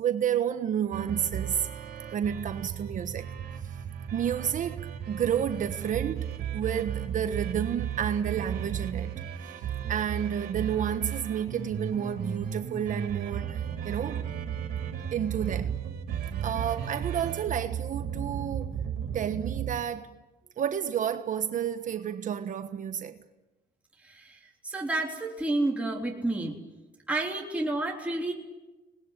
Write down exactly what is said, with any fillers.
with their own nuances when it comes to music. Music grow different with the rhythm and the language in it, and uh, the nuances make it even more beautiful and more, you know, into them. Uh, I would also like you to tell me that what is your personal favorite genre of music? So that's the thing uh, with me. I cannot really